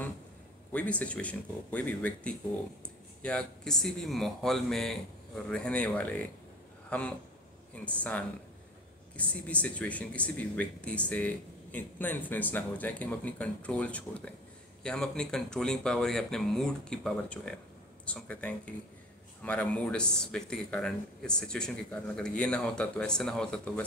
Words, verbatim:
कोई भी सिचुएशन को, कोई भी व्यक्ति को या किसी भी माहौल में रहने वाले हम इंसान किसी भी सिचुएशन, किसी भी व्यक्ति से इतना इन्फ्लुएंस ना हो जाए कि हम अपनी कंट्रोल छोड़ दें, या हम अपनी कंट्रोलिंग पावर या अपने मूड की पावर जो है, तो हम कहते हैं कि हमारा मूड इस व्यक्ति के कारण, इस सिचुएशन के कारण, अगर ये ना होता तो ऐसे ना होता तो वैसे